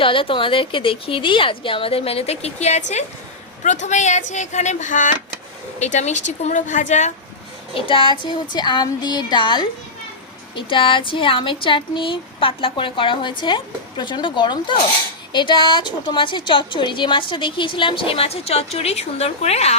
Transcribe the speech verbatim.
তাহলে তোমাদেরকে দেখিয়ে দিই আজকে আমাদের মেনুতে কি কি আছে। প্রথমেই আছে এখানে ভাত, এটা মিষ্টি কুমড়ো ভাজা, এটা আছে হচ্ছে আম দিয়ে ডাল, এটা আছে আমের চাটনি পাতলা করে করা হয়েছে, প্রচণ্ড গরম তো। এটা ছোট মাছের চচ্চড়ি, যে মাছটা দেখিয়েছিলাম সেই মাছের চচ্চড়ি সুন্দর করে।